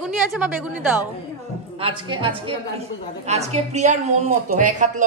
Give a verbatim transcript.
বেগুনি আছে মা, বেগুনি দাও। আজকে আজকে আজকে প্রিয়ার মন মতো এক হাত